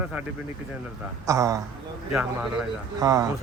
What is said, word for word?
ਸਾਡੇ ਪਿੰਡ ਇੱਕ ਚੈਨਲ ਦਾ ਹਾਂ ਜਾਨ ਮਾਰ ਵਾਲਾ ਹਾਂ